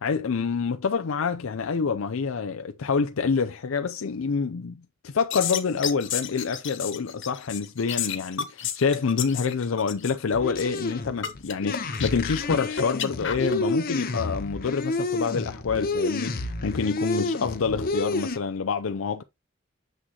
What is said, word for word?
عايز- متفق معاك يعني. ايوه، ما هي تحاول تقلل حاجه بس م- تفكر برضه الاول، فاهم ايه الافيد او ايه الاصح نسبيا يعني. شايف من ضمن الحاجات اللي زي ما قلت لك في الاول ايه، ان انت ما يعني ما تمشيش ورا الحوار برضه ايه، ما ممكن يبقى مضر مثلا في بعض الاحوال، فاهمني. ممكن يكون مش افضل اختيار مثلا لبعض المواقف.